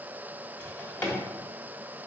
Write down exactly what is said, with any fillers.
(no speech)